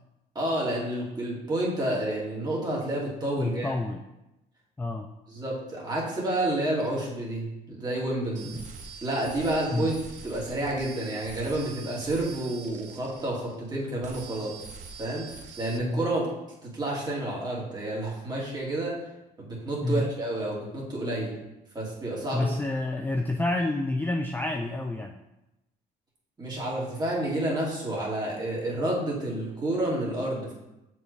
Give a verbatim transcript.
اه لان ال- البوينت يعني النقطة هتلاقيها بتطول جامد. بتطول. اه. بالظبط، عكس بقى اللي هي العشب دي زي ويمبلدون. لا دي بقى مم. البوينت بتبقى سريعة جدا، يعني غالبا بتبقى سيرف وخبطة وخبطتين كمان وخلاص، فاهم؟ لأن الكرة ما بتطلعش تاني من على الأرض، هي لو ماشية كده بتنط مم. وحش أوي أو بتنط قليل، فبيبقى صعب. بس آه، ارتفاع النجيلة مش عالي قوي يعني. مش على ارتفاع النجيلة نفسه، على ردة الكورة من الأرض.